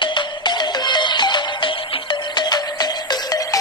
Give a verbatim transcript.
(no speech)